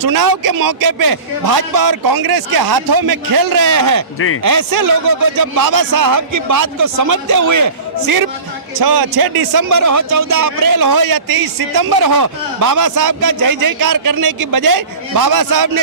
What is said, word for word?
चुनाव के मौके पे भाजपा और कांग्रेस के हाथों में खेल रहे हैं। ऐसे लोगों को जब बाबा साहब की बात को समझते हुए सिर्फ छह दिसंबर हो, चौदह अप्रैल हो या तेईस सितंबर हो, बाबा साहब का जय जयकार करने की बजाय बाबा साहब ने